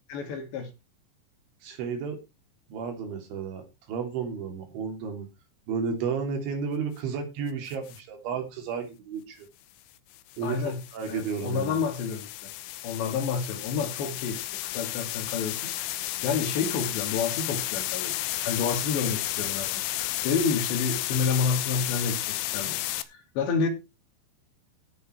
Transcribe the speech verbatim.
Teleferikler. Şeyde vardı mesela Trabzon'da mı orada mı? Böyle dağın eteğinde böyle bir kızak gibi bir şey yapmışlar. Dağ kızağı gibi geçiyor. Onu Aynen. merak Evet. ediyorum yani. Onlardan bahsediyorum işte. Onlardan bahsediyorum. Onlar çok keyifli. Kısa Çarşı'nın karaoke. Yani şey çok güzel. Doğası çok güzel karaoke. Hani doğasını görmek istiyorum zaten. Dediğim gibi işte bir Sümele Manastırı'na falan da gitmek isterdim. Zaten net